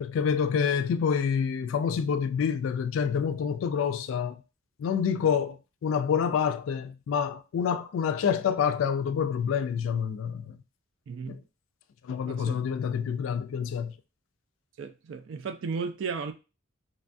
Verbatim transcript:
perché vedo che tipo i famosi bodybuilder, gente molto molto grossa, non dico una buona parte, ma una, una certa parte ha avuto poi problemi, diciamo, in- Mhm. diciamo quando poi Sì, sono diventati più grandi, più anziani. sì, sì. Infatti molti hanno